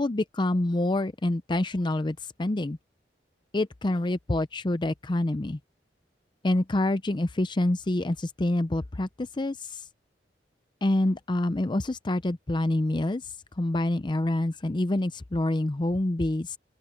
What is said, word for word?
become more intentional with spending, it can ripple through the economy, encouraging efficiency and sustainable practices. And um, I've also started planning meals, combining errands, and even exploring home based